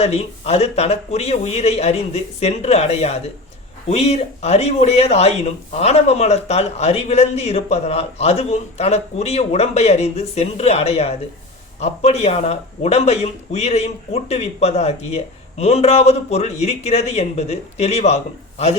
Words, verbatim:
அது தனக்குரிய உயிரை அறிந்து சென்று அடையாது. உயிர் அறிவுடையதாயினும் ஆணவ மலத்தால் அறிவிழந்து இருப்பதனால் அதுவும் தனக்குரிய உடம்பை அறிந்து சென்று அடையாது. அப்படியானால் உடம்பையும் உயிரையும் கூட்டுவிப்பதாகிய மூன்றாவது பொருள் இருக்கிறது என்பது தெளிவாகும். அது